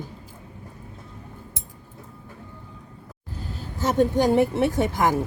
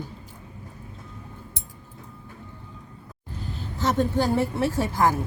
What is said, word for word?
ถ้าเพื่อนๆไม่ไม่เคยผ่าน